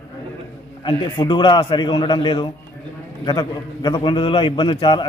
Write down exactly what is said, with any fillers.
అంటే ఫుడ్ కూడా సరిగా ఉండడం లేదు. గత గత కొన్ని రోజుల్లో ఇబ్బందులు చాలా